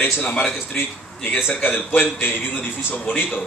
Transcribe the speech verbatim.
En la Market Street llegué cerca del puente y vi un edificio bonito.